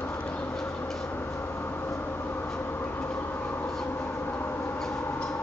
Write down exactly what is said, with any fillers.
(no speech)